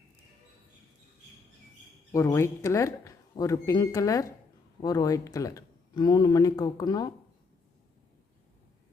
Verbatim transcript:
ஒரு white colour, ஒரு pink colour, ஒரு ஒயிட் கலர், மூணு மணி கோக்கணும்.